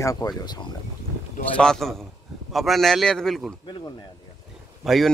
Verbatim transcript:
यहाँ को जाओ सामने साथ में अपना नया लिया था बिल्कुल बिल्कुल नया लिया भाइयों।